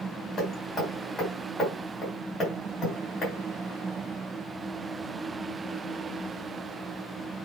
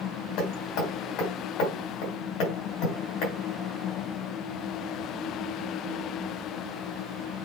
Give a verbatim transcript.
(no speech)